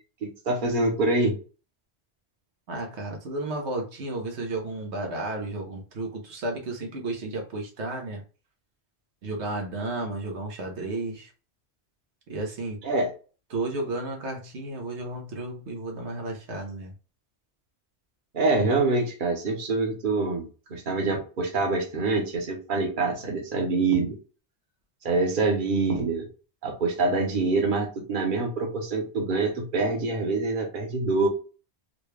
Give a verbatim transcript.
O que que você tá fazendo por aí? Ah, cara, tô dando uma voltinha, vou ver se eu jogo um baralho, jogo um truco. Tu sabe que eu sempre gostei de apostar, né? Jogar uma dama, jogar um xadrez. E assim, É, tô jogando uma cartinha, vou jogar um truco e vou dar uma relaxada, né? é, realmente, cara. Sempre soube que tu gostava de apostar bastante. Eu sempre falei, cara, sai dessa vida, sai dessa vida. Apostar dá dinheiro, mas tu, na mesma proporção que tu ganha, tu perde e às vezes ainda perde dobro.